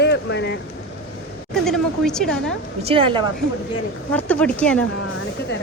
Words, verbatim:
പിന്നെ എന്തിനാ കുഴിച്ചിടാനാ? കുഴിച്ചിടാനല്ല, വറുത്ത് പൊടിക്കാനോ?